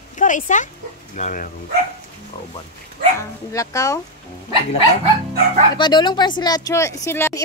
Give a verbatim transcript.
Ikaw ra isa? Nana akong kauban. Ah, lakaw. Lagi lakaw. Ipadulong para sila sila